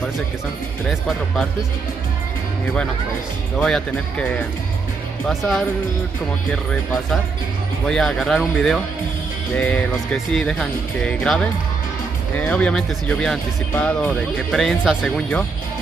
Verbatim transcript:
parece que son tres, cuatro partes. Y bueno, pues lo voy a tener que pasar, como que repasar. Voy a agarrar un video de los que sí dejan que graben. Eh, obviamente si yo hubiera anticipado de que prensa, según yo,